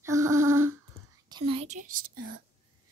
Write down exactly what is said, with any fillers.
Uh, can I just, uh,